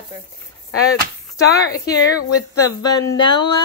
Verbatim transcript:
Uh, start here with the vanilla